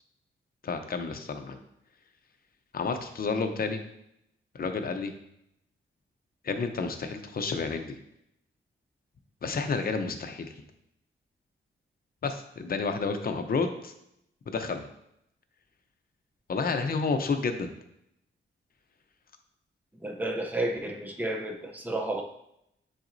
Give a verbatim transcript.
فكمل الصلاة معانا. عملت التظلم تاني، الراجل قال لي يا ابني انت مستحيل تخش بعينيك دي، بس احنا رجاله مستحيل. بس اداني واحده ويلكم ابرود ودخل. والله قال لي هو مبسوط جدا. ده ده ده فاجر مش جامد ده بصراحه.